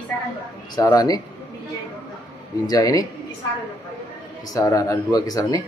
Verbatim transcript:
Kisaran nih? Ninja ini? Kisaran. Ada dua kisaran nih.